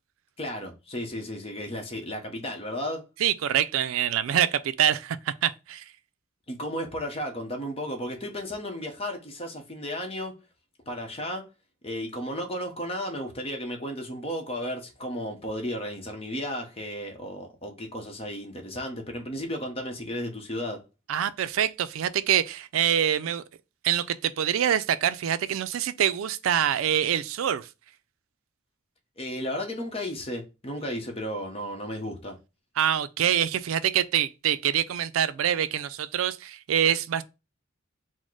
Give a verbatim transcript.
Claro, sí, sí, sí, sí, que es la, ci- la capital, ¿verdad? Sí, correcto, en, en la mera capital. ¿Y cómo es por allá? Contame un poco, porque estoy pensando en viajar quizás a fin de año para allá, eh, y como no conozco nada, me gustaría que me cuentes un poco, a ver si- cómo podría organizar mi viaje o, o qué cosas hay interesantes, pero en principio contame si querés de tu ciudad. Ah, perfecto. Fíjate que eh, me- en lo que te podría destacar, fíjate que no sé si te gusta eh, el surf. Eh, la verdad que nunca hice, nunca hice, pero no, no me gusta. Ah, ok. Es que fíjate que te, te quería comentar breve que nosotros es bastante